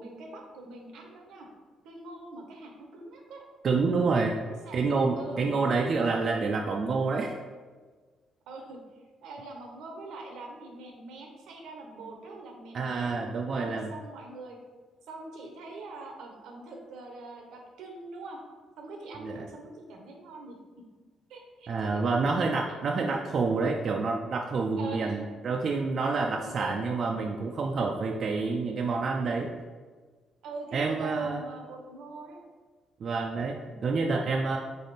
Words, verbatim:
Cái bắp của mình ăn đó nha, cái ngô mà cái hạt nó cứng ngắc á, Cứng, đúng rồi. nó Cái xào ngô ừ cái ngô đấy thì gọi là là để làm bỏng ngô đấy. ừ à, làm bằng ngô với lại làm gì mèn mén xay ra làm bột á, làm mèn mén. À đúng rồi, Ừ làm. xong mọi người, xong chị thấy à, ẩm ẩm thực à, đà- đặc trưng đúng không, xong cái chị ăn thử Dạ. xong cái chị cảm thấy ngon gì. Chị À, và nó hơi đặc nó hơi đặc thù đấy, kiểu nó đặc thù vùng ờ miền, đôi khi nó là đặc sản nhưng mà mình cũng không hợp với cái những cái món ăn đấy. ừ thì Em, nó là bột ờ, mà bột ngô đấy. vâng đấy, giống như đợt em ờ,